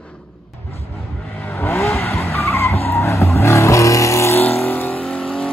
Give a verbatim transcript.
(no speech)